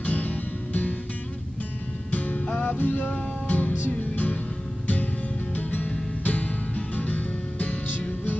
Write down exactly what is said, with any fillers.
I belong to you.